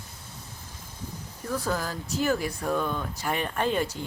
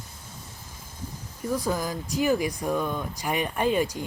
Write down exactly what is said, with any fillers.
이것은 지역에서 잘 알려진